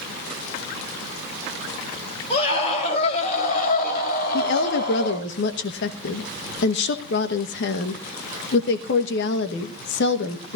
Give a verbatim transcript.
The elder brother was much affected and shook Rawdon's hand with a cordiality seldom